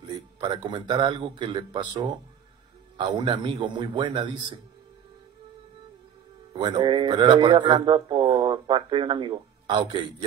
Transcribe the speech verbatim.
le, para comentar algo que le pasó a un amigo muy buena, dice. Bueno, eh, pero era estoy para... hablando por parte de un amigo. Ah, ok.